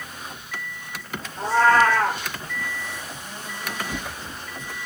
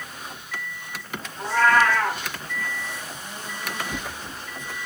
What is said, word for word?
(no speech)